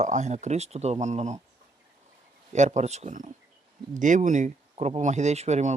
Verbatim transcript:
ఆయన క్రీస్తుతో మనలను ఏర్పరచుకున్నాను. దేవుని కృప మహిదేశ్వర్యము